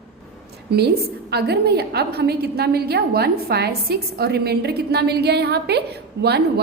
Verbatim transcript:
means अगर मैं अब हमें कितना मिल गया वन फाइव सिक्स और रिमाइंडर कितना मिल गया यहाँ पे वन